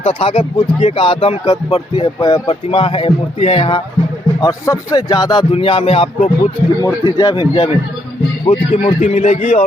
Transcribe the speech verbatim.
तथागत बुद्ध की एक आदम कद प्रतिमा है, मूर्ति है यहाँ। और सबसे ज़्यादा दुनिया में आपको बुद्ध की मूर्ति, जय भीम जय भीम, बुद्ध की मूर्ति मिलेगी। और